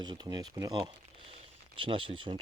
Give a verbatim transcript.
że to nie jest, o, trzynaście litrów,